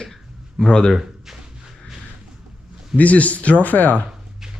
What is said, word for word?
brother. This is Tropea.